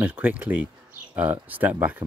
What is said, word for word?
I'd quickly uh, step back